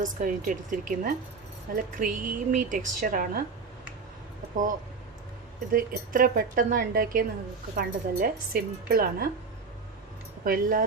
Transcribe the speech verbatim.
കഴിഞ്ഞിട്ട് എടുത്തിരിക്കുന്ന നല്ല ക്രീമി ടെക്സ്ചറാണ്. അപ്പോൾ ഇത് എത്ര പെട്ടെന്ന് ഉണ്ടാക്കിയത് നിങ്ങൾക്ക് കണ്ടതല്ലേ, സിമ്പിളാണ്. അപ്പോൾ എല്ലാവരും